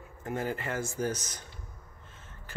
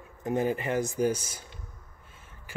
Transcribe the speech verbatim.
and then it has this